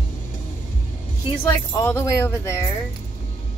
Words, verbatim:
He's like all the way over there.